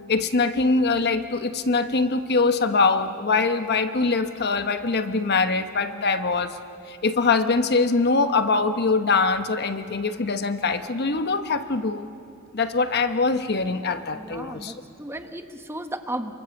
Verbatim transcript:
It's nothing uh, like to, it's nothing to curious about. Why why to left her? Why to left the marriage? Why to divorce? If a husband says no about your dance or anything, if he doesn't like, so do you don't have to do. That's what I was hearing at that time Yeah, also. that's true. And it shows the up